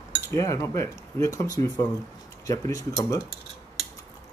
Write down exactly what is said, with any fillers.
Yeah, not bad. It comes with um, Japanese cucumber.